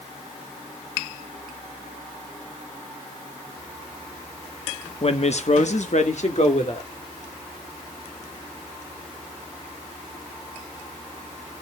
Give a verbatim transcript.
When Miss Rose is ready to go with us.